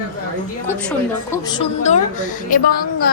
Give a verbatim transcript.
খুব সুন্দর খুব সুন্দর এবং